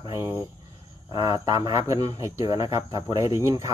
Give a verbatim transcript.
ให้ตามหาเพิ่นให้เจอนะครับถ้าผู้ใดได้ยินข่าว